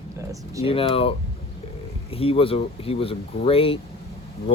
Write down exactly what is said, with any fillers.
That's you know, he was a he was a great